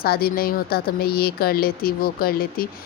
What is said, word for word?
शादी नहीं होता तो मैं ये कर लेती वो कर लेती,